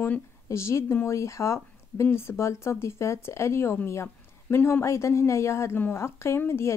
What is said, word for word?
جد مريحة بالنسبة للتنظيفات اليومية. منهم ايضا هنايا هذا المعقم ديال